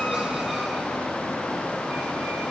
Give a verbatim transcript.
(no speech)